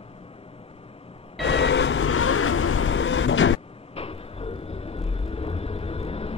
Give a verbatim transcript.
(no speech)